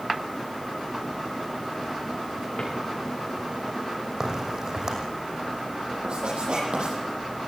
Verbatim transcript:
(no speech)